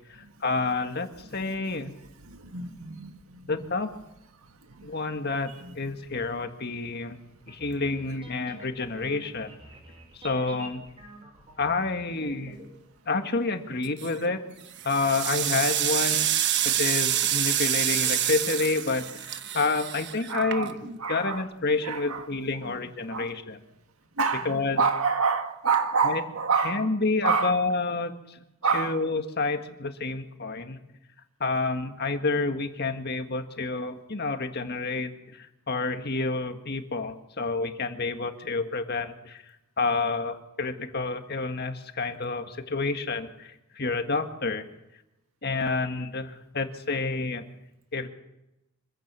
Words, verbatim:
Uh, let's say the top one that is here would be healing and regeneration. So I actually agreed with it. Uh, I had one which is manipulating electricity, but uh, I think I got an inspiration with healing or regeneration because it can be about two sides of the same coin. Um, either we can be able to, you know, regenerate or heal people, so we can be able to prevent uh, critical illness kind of situation if you're a doctor. And let's say if